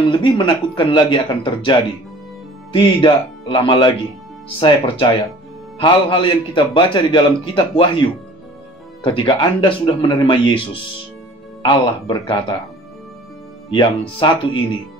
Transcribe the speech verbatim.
Yang lebih menakutkan lagi akan terjadi. Tidak lama lagi, saya percaya, hal-hal yang kita baca di dalam kitab Wahyu, ketika Anda sudah menerima Yesus, Allah berkata, yang satu ini